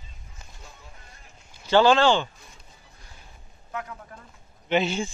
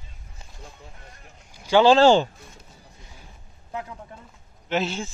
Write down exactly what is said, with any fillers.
चलो ना, पाका पाका ना,